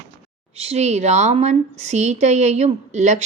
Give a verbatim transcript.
Sriraman சீதையையும் லக்ஷ்மணனையும்